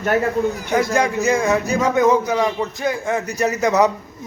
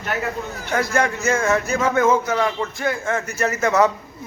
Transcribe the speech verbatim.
জায়গা করে দিচ্ছে যেভাবে হোক তারা করছে দ্বিচালিত ভাব